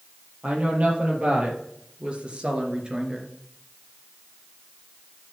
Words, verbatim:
"I know nothing about it," was the sullen rejoinder.